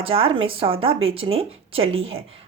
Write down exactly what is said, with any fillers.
बाजार में सौदा बेचने चली है।